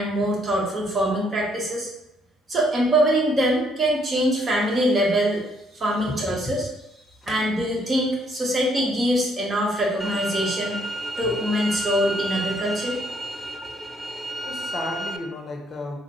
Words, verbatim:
and more thoughtful farming practices. So, empowering them can change family level farming choices. And do you think society gives enough recognition to women's role in agriculture? Sadly, you know, like uh,